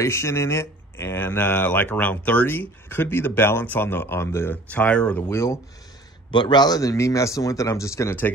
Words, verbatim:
in it, and uh, like around thirty. Could be the balance on the on the tire or the wheel. But rather than me messing with it, I'm just going to take